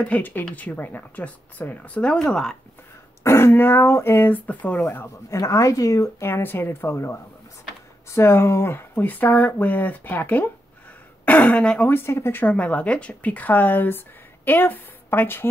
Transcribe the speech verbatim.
page eighty-two right now, just so you know. So that was a lot. Now is the photo album, and I do annotated photo albums. So we start with packing, and I always take a picture of my luggage, because if by chance